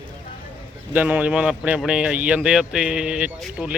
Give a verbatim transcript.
ਜਾਂ ਨੌਜਵਾਨ ਆਪਣੇ ਆਪਣੇ ਆਈ ਜਾਂਦੇ ਆ ਤੇ ਟੋਲੇ